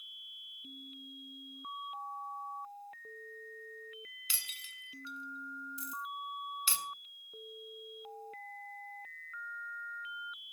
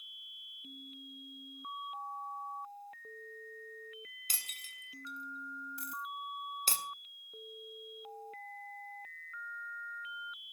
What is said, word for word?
(no speech)